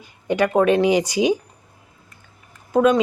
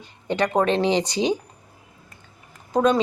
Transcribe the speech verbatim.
এটা করে নিয়েছি পুরো